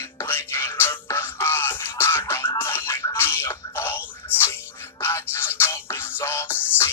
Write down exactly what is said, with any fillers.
regular, but I, I don't wanna hear apology. I just want results.